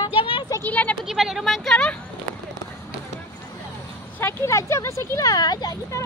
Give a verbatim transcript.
Jom lah, Syakila nak pergi balik rumah Angkar lah. Syakila, jom lah Syakila. Ajak kita.